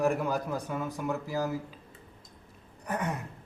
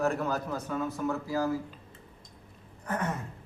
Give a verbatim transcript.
अर्घमाचमस्नानं समर्पयामि।